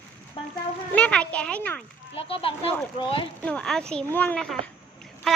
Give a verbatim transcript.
บางเจ้าห้าแม่ขายแกะให้หน่อยแล้วก็บางเจ้าหกร้อยหนูเอาสีม่วงนะคะ